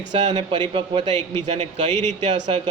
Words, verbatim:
અને પરિપક્વતા એકબીજાને કઈ રીતે અસર